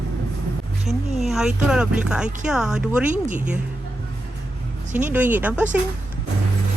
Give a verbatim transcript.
Macam ni. Hari tu lah beli kat IKEA dua ringgit je. Sini dua ringgit enam puluh sen.